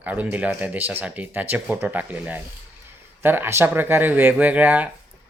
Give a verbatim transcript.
काढून दिल्या होत्या देशासाठी, त्याचे फोटो टाकलेले आहेत. तर अशा प्रकारे वेगवेगळ्या